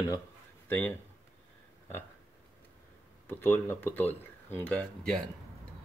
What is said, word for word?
Ano, ito niya. Ah, putol na putol hanggang dyan.